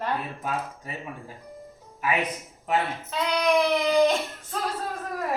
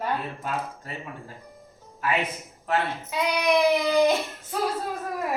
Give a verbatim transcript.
பார்த்து ட்ரை பண்ணுங்க. ஆயிடுச்சு பாருங்க.